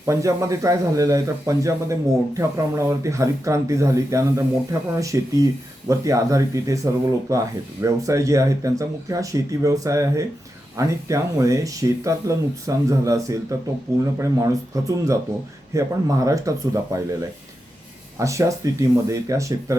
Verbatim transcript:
पंजाबमध्ये काय झालेलं आहे तर पंजाबमध्ये मोठ्या प्रमाणावरती हरित क्रांती झाली, त्यानंतर मोठ्या प्रमाणात शेतीवरती आधारित तिथे सर्व लोक आहेत. व्यवसाय जे आहेत त्यांचा मुख्य हा शेती व्यवसाय आहे आणि त्यामुळे शेतातलं नुकसान झालं असेल तर तो पूर्णपणे माणूस खचून जातो. हे आपण महाराष्ट्रात सुद्धा पाहिलेलं आहे. अशा स्थितीमध्ये त्या शेतकऱ्या